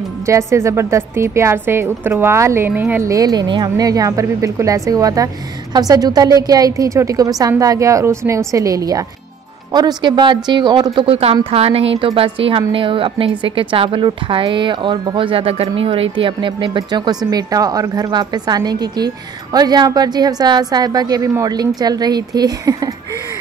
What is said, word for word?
जैसे ज़बरदस्ती प्यार से उतरवा लेने हैं, ले लेने हैं हमने। यहाँ पर भी बिल्कुल ऐसे हुआ था। हफ्सा जूता लेके आई थी, छोटी को पसंद आ गया और उसने उसे ले लिया। और उसके बाद जी और तो कोई काम था नहीं, तो बस जी हमने अपने हिस्से के चावल उठाए और बहुत ज़्यादा गर्मी हो रही थी, अपने अपने बच्चों को समेटा और घर वापस आने की की। और यहाँ पर जी हफ्सा साहिबा की अभी मॉडलिंग चल रही थी